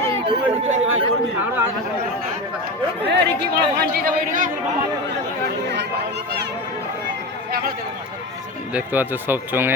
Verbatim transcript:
দেখতে পাচ্ছ সব চঙে